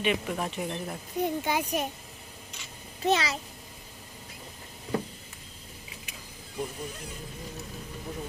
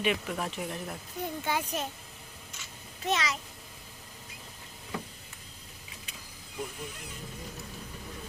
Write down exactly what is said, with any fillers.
গাছ হয়ে গেছে দেখ গাছে তুই আয়